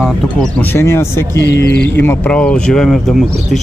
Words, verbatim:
Тук отношения всеки има право да живеем в демократични